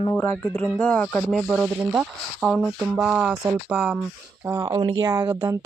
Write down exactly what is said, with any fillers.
ನೂರು ಆಗಿದ್ದರಿಂದ ಕಡಿಮೆ ಬರೋದರಿಂದ ಅವನು ತುಂಬ ಸ್ವಲ್ಪ ಅವನಿಗೆ ಆಗದಂಥ